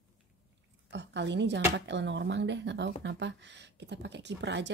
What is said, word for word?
Oh, kali ini jangan pakai Lenormand deh, nggak tahu kenapa. Kita pakai Keeper aja.